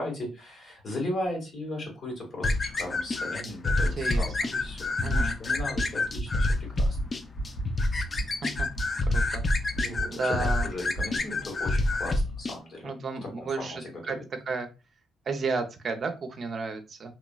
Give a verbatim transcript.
Давайте заливаете, и ваша курица просто в шикарном состоянии готовится. И все. Не надо, все отлично, все прекрасно. Круто. Да. Уже рекомендую, это очень классно, на самом деле. Вот вам больше такая азиатская, да, кухня нравится?